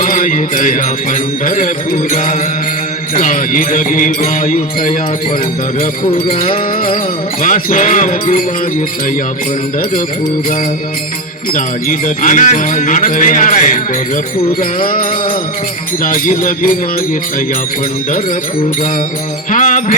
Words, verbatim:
वायुतया पंढरपुरा जाई रगी वायुतया पंढरपुरा वासुदेवी वायुतया पंढरपुरा जाई रगी वायुतया पंढरपुरा जाई रगी वायुतया पंढरपुरा।